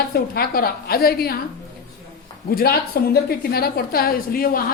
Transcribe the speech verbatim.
से उठाकर आ जाएगी यहाँ। गुजरात समुद्र के किनारा पड़ता है, इसलिए वहाँ